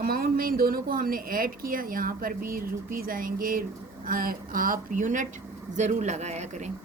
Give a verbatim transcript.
Amount में इन दोनों को हमने ऐड किया, यहाँ पर भी रुपीज़ आएंगे। आप यूनिट ज़रूर लगाया करें।